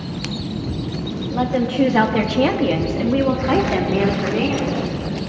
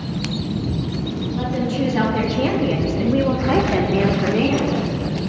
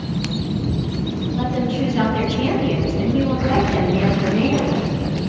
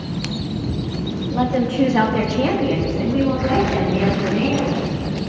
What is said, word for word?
Let them choose out their champions, and we will fight them male for male.